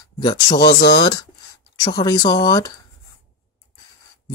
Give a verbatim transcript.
We got Charizard, Charizard.